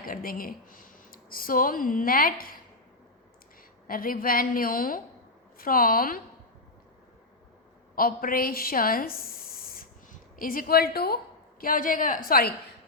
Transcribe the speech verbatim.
कर देंगे। So net revenue from operations is equal to क्या हो जाएगा, सॉरी